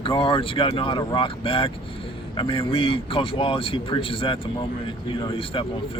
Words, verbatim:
Guards, you got to know how to rock back. I mean, we, Coach Wallace, he preaches that the moment, you know, you step on field.